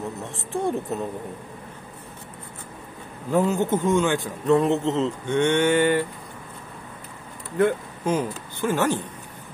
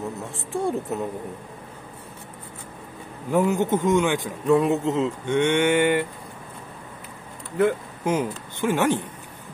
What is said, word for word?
マスタードかな、南国風のやつな。南国風。へえ。で、うん、それ何？